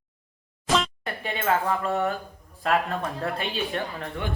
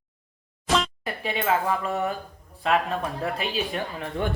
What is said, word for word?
અત્યારે વાગવા આપણો સાત ને પંદર થઈ જશે અને જો